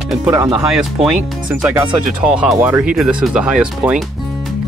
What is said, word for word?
and put it on the highest point. Since I got such a tall hot water heater, this is the highest point.